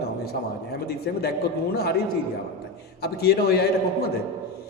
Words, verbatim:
මේ සමාජය හැමතිස්සෙම දැක්කොත් මූණ හරිය සීරියාවන්තයි. අපි කියන ඔය අයට කොහොමද